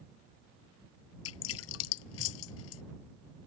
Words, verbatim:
(no speech)